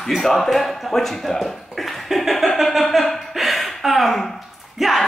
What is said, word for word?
You thought that? What you thought? um, yeah.